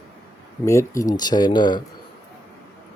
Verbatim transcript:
Made in China